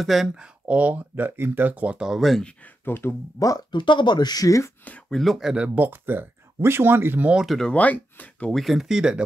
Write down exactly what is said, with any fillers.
percent or the interquartile range. So to, but to talk about the shift, we look at the box there. Which one is more to the right? So we can see that the